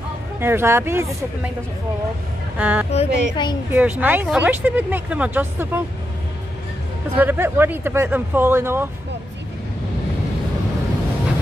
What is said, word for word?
There's Abby's. I just hope mine doesn't fall off. Uh, Wait, here's mine. I wish they would make them adjustable. Because we're a bit worried about them falling off.